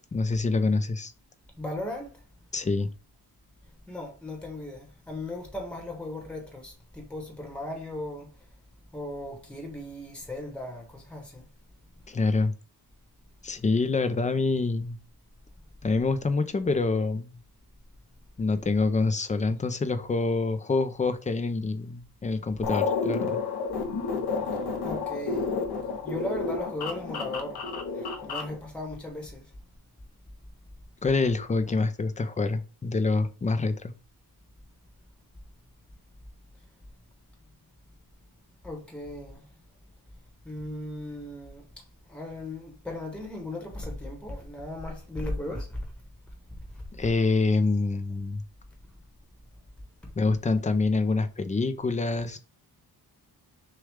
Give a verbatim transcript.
No sé si lo conoces. ¿Valorant? Sí. No, no tengo idea. A mí me gustan más los juegos retros, tipo Super Mario o Kirby, Zelda, cosas así. Claro. Sí, la verdad a mí, a mí me gusta mucho, pero no tengo consola, entonces los juego, juego juegos que hay en el, en el computador, la verdad. Ok. Yo la verdad los juego en emulador. Me los he pasado muchas veces. ¿Cuál es el juego que más te gusta jugar de los más retro? Ok. Mm, um, pero no tienes ningún otro pasatiempo, nada más videojuegos. Em, Me gustan también algunas películas.